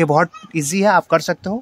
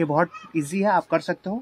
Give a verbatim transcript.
ये बहुत ईजी है, आप कर सकते हो।